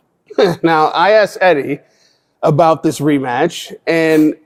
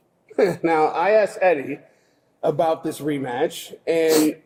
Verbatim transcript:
Now, I asked Eddie about this rematch, and